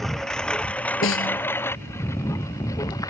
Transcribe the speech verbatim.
(no speech)